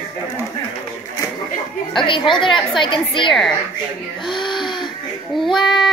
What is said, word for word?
Okay, hold it up so I can see her. Wow.